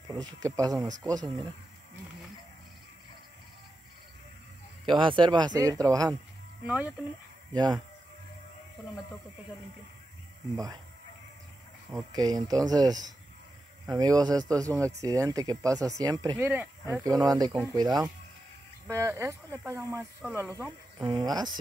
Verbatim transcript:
Por eso es que pasan las cosas, mira. Uh-huh. ¿Qué vas a hacer? ¿Vas a seguir sí. trabajando? No, ya terminé. Ya. Solo me toca empezar a limpiar. Vale. Ok, entonces, amigos, esto es un accidente que pasa siempre. Mire, aunque uno ande con cuidado. Pero eso le pasa más solo a los hombres. Mm, ah, sí.